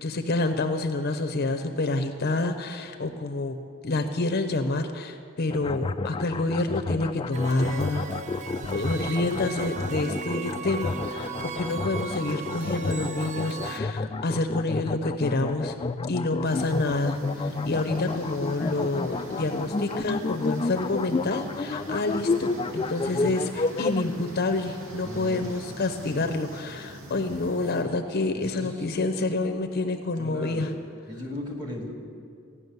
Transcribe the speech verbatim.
Yo sé que andamos en una sociedad súper agitada o como la quieran llamar, pero acá el gobierno tiene que tomar las riendas de este tema, porque no podemos seguir cogiendo a los niños, hacer con ellos lo que queramos y no pasa nada. Y ahorita como lo diagnostican como enfermo mental, ah, listo, entonces es inimputable, no podemos castigarlo. Ay, no, la verdad que esa noticia en serio hoy me tiene conmovida. Y yo creo que por ejemplo,